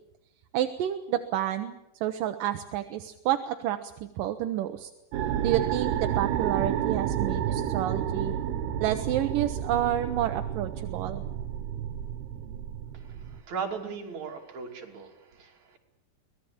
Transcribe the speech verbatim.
I think the fun, social aspect is what attracts people the most. Do you think the popularity has made astrology less serious or more approachable? Probably more approachable.